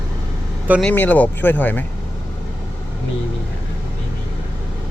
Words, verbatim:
ตัวนี้มีระบบช่วยถอยไหมมีมี